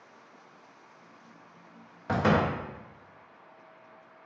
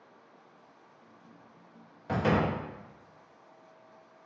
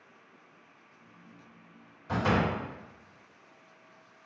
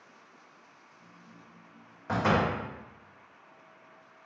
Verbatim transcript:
(no speech)